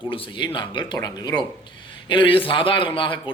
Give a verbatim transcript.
குளிசையை நாங்கள் தொடங்குகிறோம். எனவே இது சாதாரணமாக